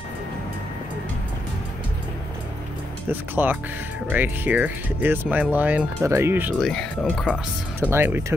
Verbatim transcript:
This clock right here is my line that I usually don't cross. Tonight we took